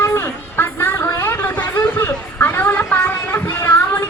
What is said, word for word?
పద్నాలుగు ఏళ్లు చదివించి అడవుల పాలైన శ్రీరాముని